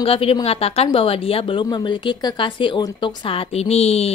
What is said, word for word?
Gavin mengatakan bahwa dia belum memiliki kekasih untuk saat ini.